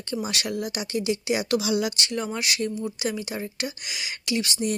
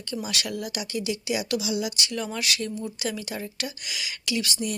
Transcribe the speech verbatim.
মাশাআল্লাহ, তাকে দেখতে এত ভালো লাগছিল আমার, সেই মুহূর্তে আমি তার একটা ক্লিপস নিয়ে